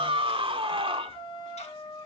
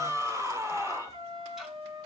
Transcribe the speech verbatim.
(no speech)